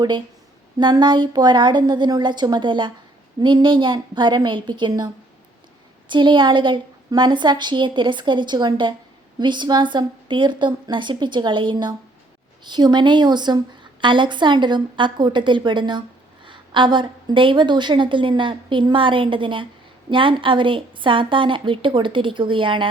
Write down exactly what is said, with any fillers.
കൂടെ നന്നായി പോരാടുന്നതിനുള്ള ചുമതല നിന്നെ ഞാൻ ഭരമേൽപ്പിക്കുന്നു. ചില ആളുകൾ മനസാക്ഷിയെ തിരസ്കരിച്ചുകൊണ്ട് വിശ്വാസം തീർത്തും നശിപ്പിച്ചു കളയുന്നു. ഹ്യുമനയോസും അലക്സാണ്ടറും അക്കൂട്ടത്തിൽപ്പെടുന്നു. അവർ ദൈവദൂഷണത്തിൽ നിന്ന് പിന്മാറേണ്ടതിന് ഞാൻ അവരെ സാത്താന് വിട്ടുകൊടുത്തിരിക്കുകയാണ്.